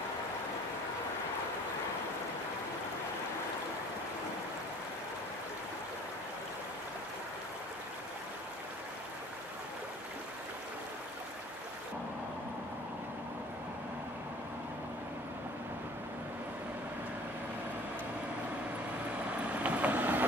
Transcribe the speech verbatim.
(no speech)